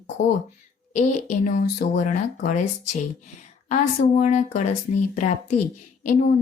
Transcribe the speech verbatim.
ખો એ એનો સુવર્ણ કળશ છે. આ સુવર્ણ કળશની પ્રાપ્તિ એનું